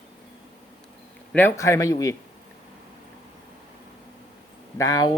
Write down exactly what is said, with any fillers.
แล้วใครมาอยู่อีกดาว